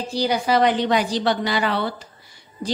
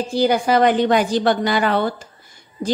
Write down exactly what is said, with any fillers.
ची रसावाली भाजी बघणार आहोत, जी